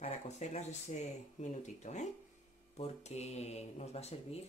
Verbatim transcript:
para cocerlas ese minutito, ¿eh? Porque nos va a servir